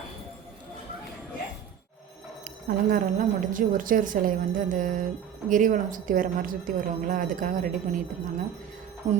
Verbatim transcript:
அலங்காரம்லாம் முடிஞ்சு ஒரு சேர் சிலையை வந்து அந்த கிரிவலம் சுற்றி வர மாதிரி சுற்றி வருவாங்களா, அதுக்காக ரெடி பண்ணிகிட்டு இருந்தாங்க.